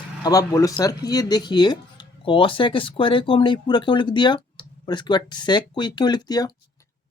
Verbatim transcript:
अब आप बोलो सर कि ये देखिए कॉसेक स्क्वायर ए को हमने पूरा क्यों लिख दिया और इसके बाद सेक को क्यों लिख दिया।